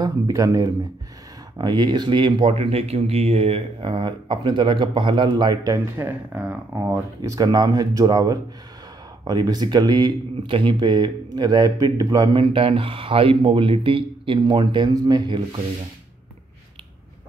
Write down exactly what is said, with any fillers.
बीकानेर में। ये इसलिए इम्पॉर्टेंट है क्योंकि ये अपने तरह का पहला लाइट टैंक है और इसका नाम है जोरावर। और ये बेसिकली कहीं पे rapid deployment and high mobility in mountains में हेल्प करेगा।